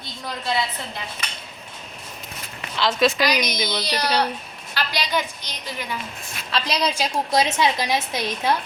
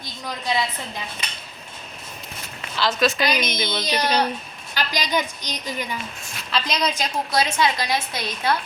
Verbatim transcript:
Ignore करा सध्या. आज कसं काय हिंदी बोलते ती का आपल्या घर आपल्या घरच्या कुकर सारखं नसतं इथं.